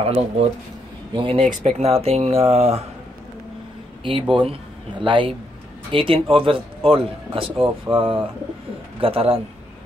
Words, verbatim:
Nakalungkot yung ine-expect nating uh, ibon na live eighteen overall as of uh, Gataran.